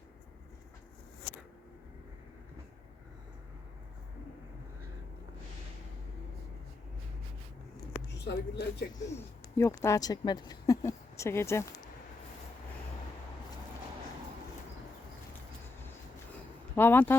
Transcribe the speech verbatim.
Şu sargıları çektin mi? Yok, daha çekmedim. Çekeceğim. Lavanta